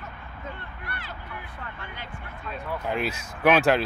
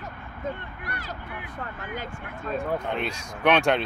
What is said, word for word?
Tyrese, go on, Tyrese.